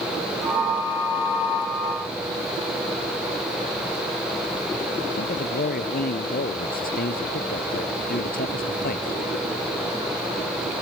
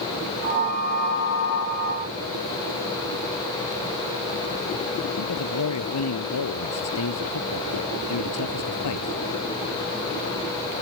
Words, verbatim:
The glory of winning a goal sustains the football player through the toughest of fights.